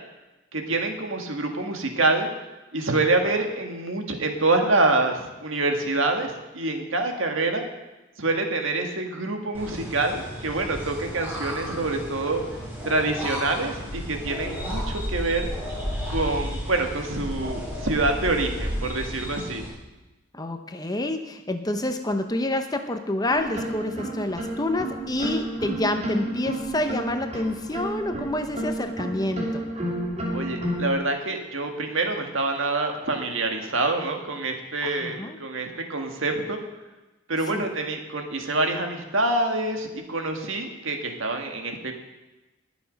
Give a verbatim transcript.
que tienen como su grupo musical y suele haber en, mucho, en todas las universidades y en cada carrera suele tener ese grupo musical que, bueno, toca canciones sobre todo tradicionales y que tienen mucho que ver con, bueno, con su ciudad de origen, por decirlo así. Ok, entonces cuando tú llegaste a Portugal descubres esto de las tunas y te, llama, te empieza a llamar la atención, ¿o cómo es ese acercamiento? Oye, la verdad que yo primero no estaba nada familiarizado, ¿no? con, este, con este concepto, pero bueno, sí. tení, con, hice varias amistades y conocí que, que estaban en este